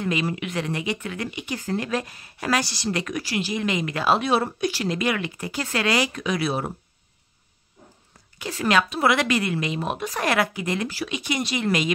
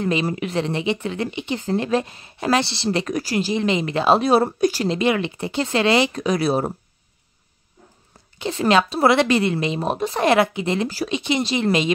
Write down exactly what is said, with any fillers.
ilmeğimin üzerine getirdim ikisini ve hemen şişimdeki üçüncü ilmeğimi de alıyorum. Üçünü birlikte keserek örüyorum. Kesim yaptım. Burada bir ilmeğim oldu. Sayarak gidelim. Şu ikinci ilmeğim